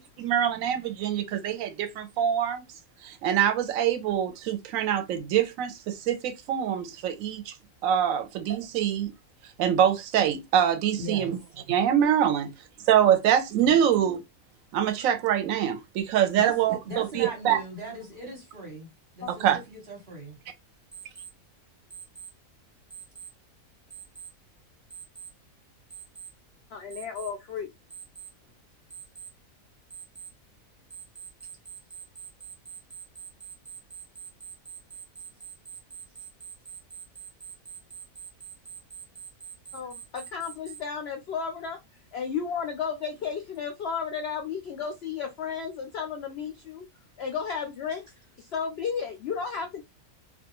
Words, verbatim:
Maryland and Virginia because they had different forms, and I was able to print out the different specific forms for each uh for D C and both state uh D C and Yes. Virginia and Maryland. So if that's new, I'm gonna check right now because that That's will also that's be a not fact. new. That is it is free. The Okay. certificates are free. Uh, and they're all free. Um, accomplished down in Florida, and you want to go vacation in Florida that week and go see your friends and tell them to meet you and go have drinks, so be it. You don't have to